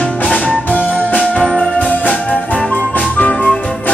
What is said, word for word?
(no speech)